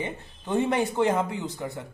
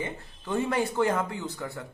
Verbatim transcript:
तो ही मैं इसको यहाँ पे यूज कर सकता हूँ।